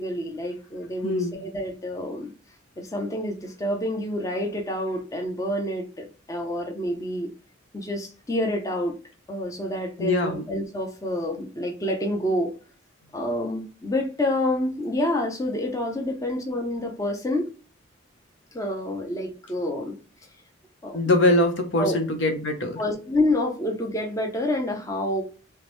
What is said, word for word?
Really, like uh, they would Hmm. say that um, if something is disturbing you, write it out and burn it, uh, or maybe just tear it out, uh, so that there's a Yeah. sense of uh, like letting go. Um, but um, yeah, so it also depends on the person, uh, like um, The um, will of the how person to get the better. person of to get better and how